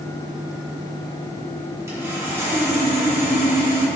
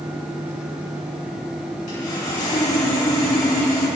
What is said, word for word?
(no speech)